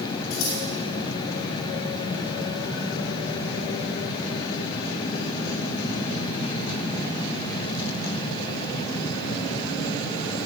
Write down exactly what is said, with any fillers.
(no speech)